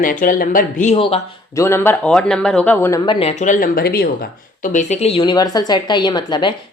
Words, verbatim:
Natural number भी होगा, जो नंबर ऑड नंबर होगा वो नंबर नेचुरल नंबर भी होगा। तो बेसिकली यूनिवर्सल सेट का ये मतलब है